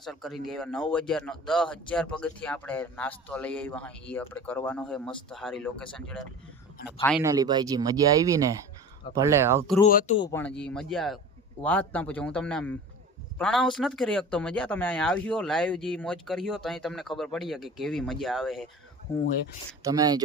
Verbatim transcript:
હાંસલ કરીને આવ્યા નવ હજાર નો દસ હજાર પગથિયા આપણે નાસ્તો લઈ આવ્યા હા એ આપણે કરવાનો છે મસ્ત સારી લોકેશન છે અને ફાઇનલી ભાઈ જે મજા આવી ને ભલે અઘરું હતું પણ જે મજા વાત ના પૂછો હું તમને પ્રણાઉન્સ નથી કરી શકતો મજા તમે અહીંયા આવ્યો લાઈવ જે મોજ કર્યો તો અહીં તમને ખબર પડી કે કેવી મજા આવે છે શું હે તમે